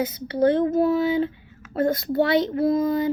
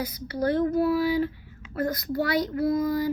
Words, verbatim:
this blue one or this white one.